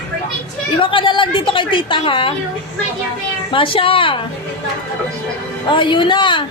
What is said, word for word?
Iwan ka na lang dito kay tita, ha? Masya! Oh, yun na.